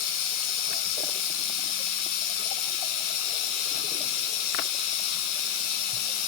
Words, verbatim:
(no speech)